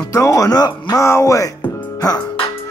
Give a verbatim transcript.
I'm throwing up my way, huh?